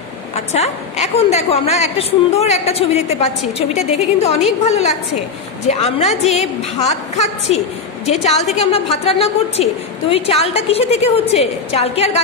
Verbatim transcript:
আচ্ছা, এখন দেখো আমরা একটা সুন্দর একটা ছবি দেখতে পাচ্ছি। ছবিটা দেখে কিন্তু অনেক ভালো লাগছে যে আমরা যে ভাত খাচ্ছি, যে চাল থেকে আমরা ভাত রান্না করছি, তো ওই চালটা কিসে থেকে হচ্ছে? চালকে আর